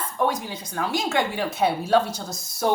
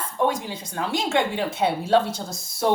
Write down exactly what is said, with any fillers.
always been interesting. Now, me and Greg, we don't care. We love each other so